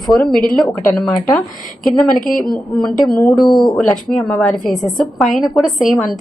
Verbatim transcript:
Four మిడిల్లో ఒకటి అనమాట. కింద మనకి అంటే మూడు లక్ష్మీ అమ్మవారి ఫేసెస్, పైన కూడా సేమ్ అంతే